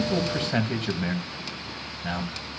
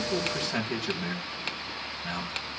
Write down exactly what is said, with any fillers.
full percentage in there. Now,